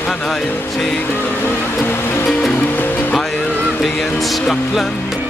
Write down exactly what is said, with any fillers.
and I'll take them. I'll be in Scotland